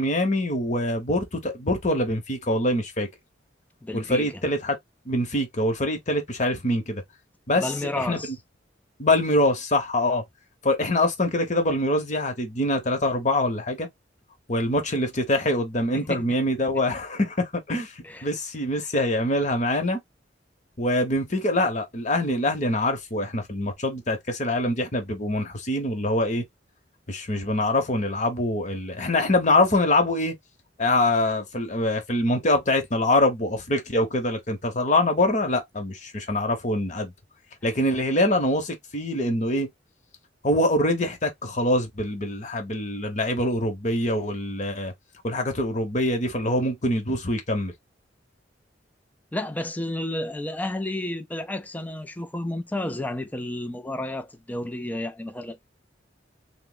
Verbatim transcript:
ميامي وبورتو تق- بورتو ولا بنفيكا، والله مش فاكر. والفريق بنفيكا. التالت حتى بنفيكا، والفريق التالت مش عارف مين كده. بس احنا بن... بالميراس. بالميراس صح اه. فاحنا اصلا كده كده بالميراس دي هتدينا ثلاثة أربعة ولا حاجة. والماتش الافتتاحي قدام انتر ميامي ده و... ميسي ميسي هيعملها معانا. وبنفيكا لا لا، الاهلي الاهلي انا عارفه، احنا في الماتشات بتاعت كاس العالم دي احنا بنبقوا منحوسين، واللي هو ايه، مش مش بنعرفه نلعبه ال... احنا احنا بنعرفه نلعبه ايه، آه في ال- في المنطقة بتاعتنا العرب وافريقيا وكده، لكن تطلعنا بره لا، مش مش هنعرفه نقده. لكن الهلال انا واثق فيه، لانه ايه، هو اوريدي احتك خلاص بال بال باللعيبة الأوروبية وال والحاجات الأوروبية دي، فاللي هو ممكن يدوس ويكمل. لا بس ال- الاهلي بالعكس انا اشوفه ممتاز يعني في المباريات الدوليه، يعني مثلا